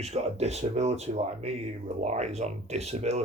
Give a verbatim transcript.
who's got a disability like me, who relies on disability